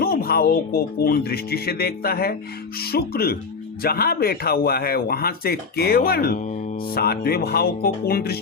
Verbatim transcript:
दोनों भावों को पूर्ण दृष्टि से देखता है। शुक्र जहां बैठा हुआ है वहां से केवल सातवें भाव को पूर्ण दृष्टि